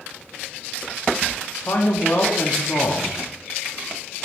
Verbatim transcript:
kind of well and strong.